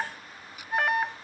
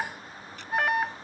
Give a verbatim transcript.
(no speech)